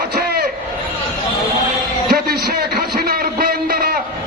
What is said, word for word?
আছে। যদি শেখ হাসিনার গোয়েন্দারা